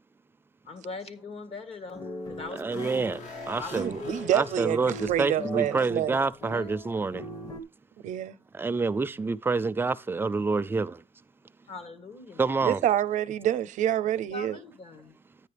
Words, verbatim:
I'm glad you're doing better though, because I was praying. Amen. I said, we I said, Lord, just thank you. We praising God for her this morning. Yeah. Amen. We should be praising God for Elder Lord healing. Hallelujah. Come on. It's already done. She already healed. Already done.